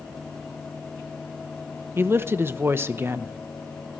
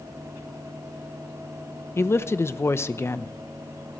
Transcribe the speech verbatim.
He lifted his voice again.